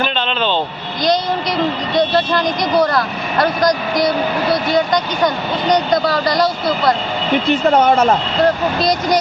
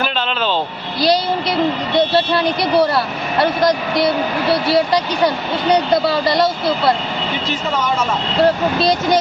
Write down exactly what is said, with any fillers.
Dollar दबाओ, यही उनके जो जेठानी के गोरा और उसका जो जेठ था किशन, उसने दबाव डाला उसके ऊपर। किस चीज का दबाव डाला? बेचने